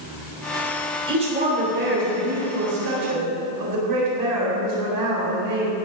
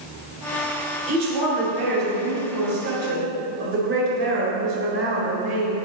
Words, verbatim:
Each woman bears the beautiful escutcheon of the great bearer whose renown and name